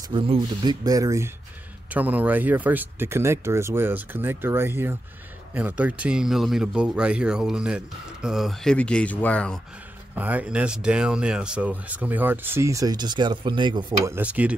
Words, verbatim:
remove the big battery terminal right here. First, the connector as well. It's a connector right here and a thirteen millimeter bolt right here holding that uh, heavy gauge wire on. All right, and that's down there, so it's gonna be hard to see, so you just gotta finagle for it. Let's get it.